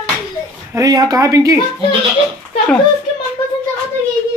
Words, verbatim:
अरे यहाँ कहाँ पिंकी?